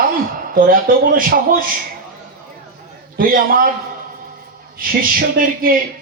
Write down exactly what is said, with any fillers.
তোর এত বড় সাহস, তুই আমার শিষ্যদেরকে